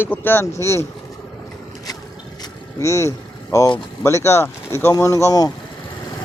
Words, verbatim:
Ikot yan, sige. Sige. O, balik ka. Ikaw mo, ikaw mo.